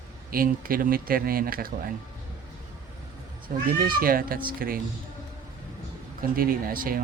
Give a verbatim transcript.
in kilometer na nakakuan. So dili siya touchscreen, kundi na siya yung